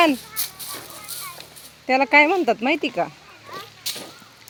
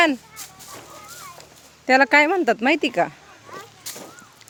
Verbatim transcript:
त्याला काय म्हणतात माहिती का?